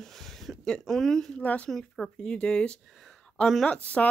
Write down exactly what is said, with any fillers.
it only lasts me for a few days. I'm not sorry.